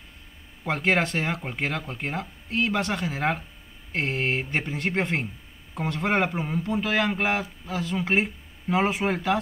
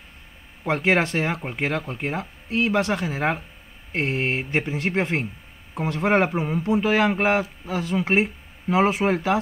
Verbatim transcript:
cualquiera sea, cualquiera, cualquiera, y vas a generar eh, de principio a fin, como si fuera la pluma, un punto de ancla, haces un clic, no lo sueltas